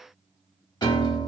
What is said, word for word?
(no speech)